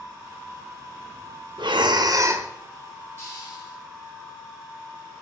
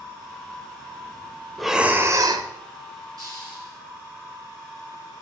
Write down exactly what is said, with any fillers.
(no speech)